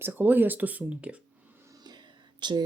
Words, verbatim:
психологія стосунків. Чи